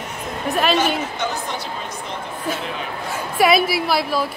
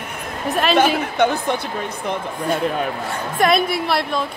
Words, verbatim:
It's ending. That, that was such a great start to heading home. It's ending my vlog.